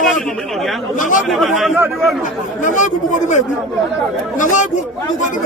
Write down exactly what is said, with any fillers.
na wagu na wagu bugodu mebu na wagu bugodu